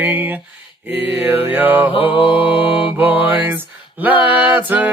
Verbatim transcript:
Heal your whole boys, let